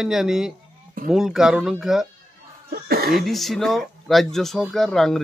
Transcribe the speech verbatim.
मूल कारण एडिसिनो राज्य सरकार रां